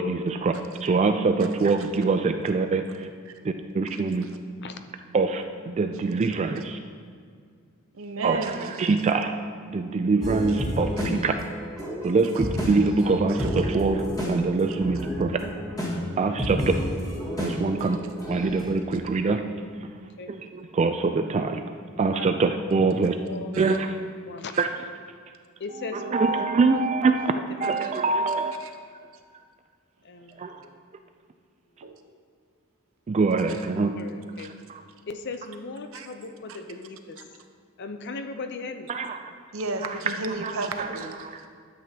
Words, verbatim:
Jesus Christ. So Acts chapter twelve gives us a clear description of the deliverance Amen. Of Peter. The deliverance of Peter. So let's quickly read the book of Acts chapter twelve and then let's move into prayer. Acts chapter there's one come. I need a very quick reader because of the time. Acts chapter four verse it says go ahead. Uh-huh. It says more trouble for the believers. Um, can everybody hear me? Yes, I can hear you perfectly.